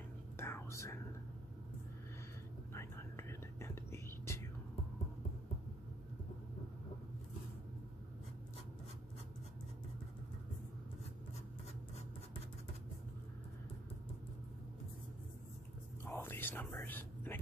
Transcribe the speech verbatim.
thousand nine hundred eighty-two. All these numbers in a